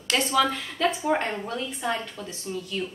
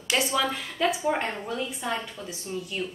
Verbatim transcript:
This one, that's where I'm really excited for this new